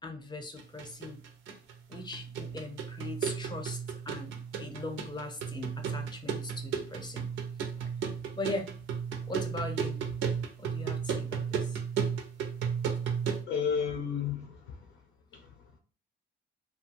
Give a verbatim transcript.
and reciprocity, which um, creates trust and a long-lasting attachment to the person. But yeah, what about you? What do you have to say about this? Um,